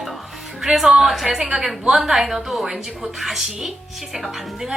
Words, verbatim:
그래서 제 생각엔 무한다이너도 왠지 곧 다시 시세가 반등할